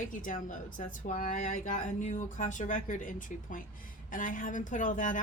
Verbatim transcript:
Reiki downloads. That's why I got a new Akasha record entry point, and I haven't put all that out